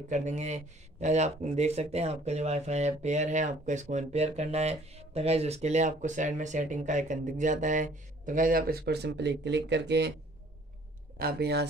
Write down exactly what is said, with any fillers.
कर देंगे। गाइस आप देख सकते हैं आपका जो वाईफाई है पेयर है, आपको इसको अनपेयर करना है। तो गाइस उसके लिए आपको साइड में सेटिंग का आइकन दिख जाता है। तो गाइस आप इस पर सिंपली क्लिक करके आप यहाँ